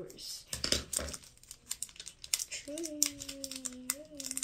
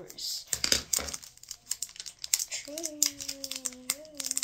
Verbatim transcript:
True.